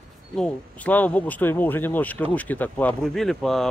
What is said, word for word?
Ну, слава богу, что ему уже немножечко ручки так пообрубили, по